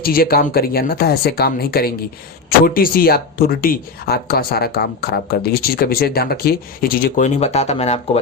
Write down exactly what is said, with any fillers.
चीज़ें काम करेंगी, अन्यथा ऐसे काम नहीं करेंगी। छोटी सी आप त्रुटि आपका सारा काम खराब कर देगी। इस चीज़ का विशेष ध्यान रखिए। ये चीज़ें कोई नहीं बताता, मैंने आपको